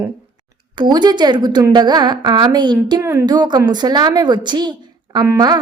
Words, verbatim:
పూజ జరుగుతుండగా ఆమె ఇంటి ముందు ఒక ముసలామె వచ్చి, అమ్మా